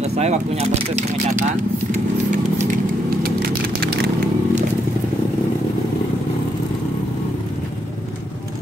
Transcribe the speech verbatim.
Selesai waktunya proses pengecatan.